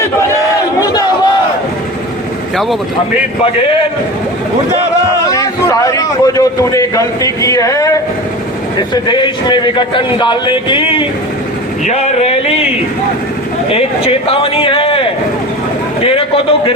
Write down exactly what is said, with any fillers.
क्या वो बता? अमित बघेल, इस तारीख को जो तूने गलती की है इस देश में विघटन डालने की, यह रैली एक चेतावनी है तेरे को तो